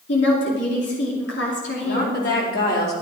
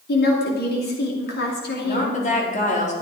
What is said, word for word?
He knelt at Beauty's feet and clasped her hand. Not with that guile.